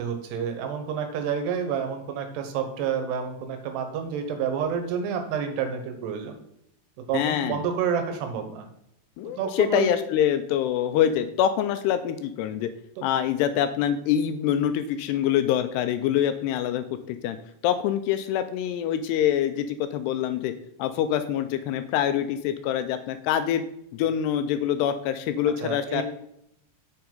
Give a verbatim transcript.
হচ্ছে এমন কোন একটা জায়গায় বা এমন কোন একটা সফটওয়্যার বা এমন কোন একটা মাধ্যম যেটা ব্যবহারের জন্যই আপনার ইন্টারনেটের প্রয়োজন। তো তখন তো বন্ধ হ্যাঁ। করে রাখা সম্ভব না। তো উম তখন সেটাই ওই আসলে তো হয়েছে। তখন আসলে আপনি কি করেন? যে তো আ এই যাতে আপনার এই নোটিফিকেশন গুলোই দরকার, এগুলোই আপনি আলাদা করতে চান। তখন কি আসলে আপনি ওই যে যেটি কথা বললাম যে আ ফোকাস মোড যেখানে প্রায়োরিটি সেট করা যে আপনার কাজের জন্য যেগুলো দরকার সেগুলো আচ্ছা ছাড়া আসলে এই